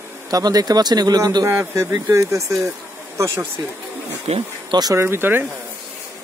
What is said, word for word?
তো আপনারা দেখতে পাচ্ছেন এগুলো কিন্তু ফেব্রিকটা হইতেছে তসর সিল্ক। ওকে, তসরের ভিতরে